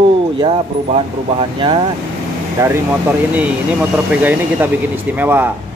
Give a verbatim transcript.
ya perubahan-perubahannya dari motor ini. Ini motor Vega ini kita bikin istimewa.